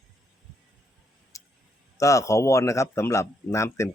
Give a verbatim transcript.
ก็ขอวอนนะครับสำหรับน้ำเต็ม